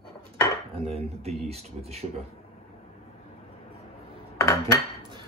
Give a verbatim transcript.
and then the yeast with the sugar. Okay,